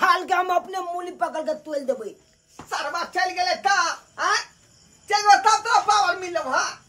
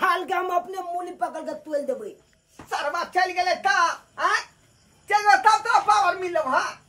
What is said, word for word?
हाल के हम अपने मूली पकड़ के तोल देबे सरबा चल गेले त आ चल तब तो पावर मिलब हां